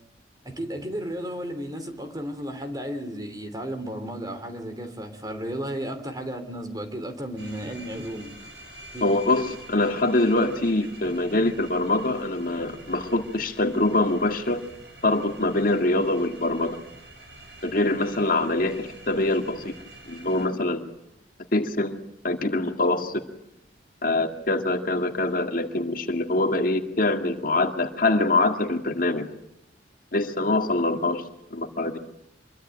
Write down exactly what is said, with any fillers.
اكيد اكيد الرياضه هو اللي بيناسب اكتر، مثلا لو حد عايز يتعلم برمجه او حاجه زي كده ف- فالرياضه هي اكتر حاجه هتناسبه اكيد اكتر من علم علوم. اكيد هو يعني. بص، انا لحد دلوقتي في مجالي في البرمجه انا ما ما خضتش تجربه مباشره تربط ما بين الرياضه والبرمجه، غير مثلا العمليات الحسابيه البسيطه، اللي هو مثلا هتقسم، هتجيب المتوسط، آه، كذا كذا كذا، لكن مش اللي هو بقى ايه تعمل معادله، حل معادله بالبرنامج. لسه ما وصلنا لهاش المرحله دي.